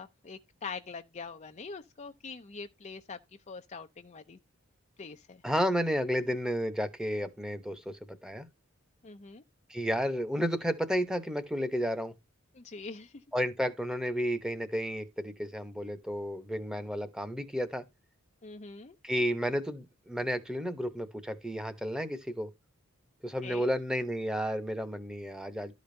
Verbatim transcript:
एक टैग लग गया होगा नहीं उसको कि ये प्लेस आपकी फर्स्ट आउटिंग वाली प्लेस है? हाँ, मैंने अगले दिन जाके अपने दोस्तों से बताया हुँ, हुँ। कि यार उन्हें तो ख़ैर पता ही था कि मैं क्यों लेके जा रहा हूँ जी। और इनफैक्ट उन्होंने भी कहीं न कहीं एक तरीके से हम बोले तो विंगमैन वाला काम भी किया था हुँ, हुँ। कि मैंने तो मैंने एक्चुअली ना ग्रुप में पूछा कि यहाँ चलना है किसी को? तो सबने ओके। बोला नहीं, नहीं यार मेरा मन नहीं है आज आज